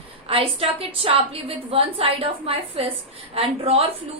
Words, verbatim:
I struck it sharply with one side of my fist and drawer flew